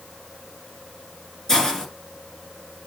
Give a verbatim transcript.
(no speech)